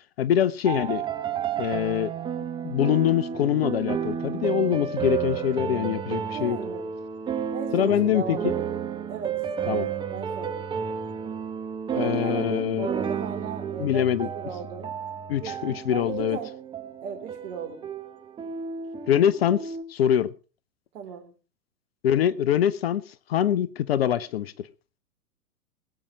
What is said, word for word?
Ya biraz şey yani eee, bulunduğumuz konumla da alakalı. Tabii de olmaması gereken şeyler yani yapacak bir şey yok. Aynen. Neyse Sıra biz bende mi devam peki? edelim. Evet, Tamam. ben sorayım. Eee, Bu arada hala e, dört bilemedim. sıfır oldu. üç üç bir Ha oldu iki evet. sen. Evet üç bir oldu. Rönesans soruyorum. Tamam. Röne, Rönesans hangi kıtada başlamıştır?